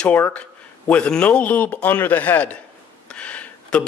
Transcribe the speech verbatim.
torque with no lube under the head. The